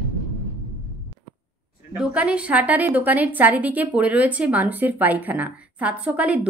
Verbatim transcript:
দোকানের শাটারে দোকানের চারিদিকে পড়ে রয়েছে মানুষের পায়খানা। সাত সকালে